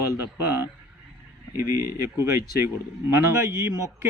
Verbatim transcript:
తప్ప ఇది ఎక్కువగా ఇచ్చేయకూడదు. మనం ఈ మొక్క